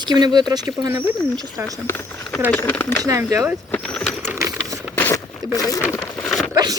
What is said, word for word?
Тільки мене буде трошки погано видно, нічого страшного. Коротше, починаємо робити. Тебе видно? Перший